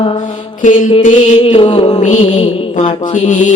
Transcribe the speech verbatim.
খেলতে তুমি পাখি।